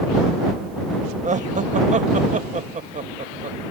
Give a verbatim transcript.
(no speech)